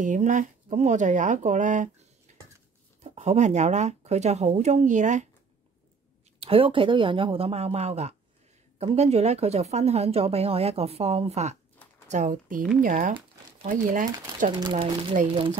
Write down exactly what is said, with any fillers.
點咧，咁我就有一個咧好朋友啦，佢就好中意咧，佢屋企都養咗好多貓貓噶。咁跟住咧，佢就分享咗俾我一個方法，就點樣可以咧盡量利用晒